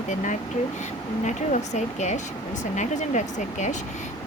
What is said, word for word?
the nitri- nitric oxide gas, so nitrogen dioxide gas